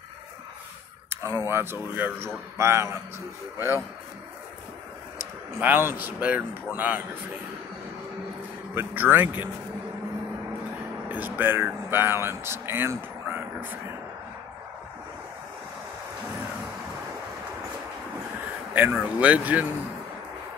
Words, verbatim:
I don't know why it's always got to resort to violence. Well, violence is better than pornography. But drinking is better than violence and pornography. Yeah. And religion